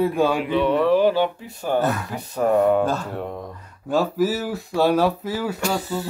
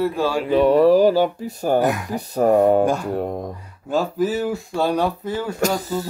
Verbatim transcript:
No, napísal, napísal, jo. Napiju sa, napiju sa, to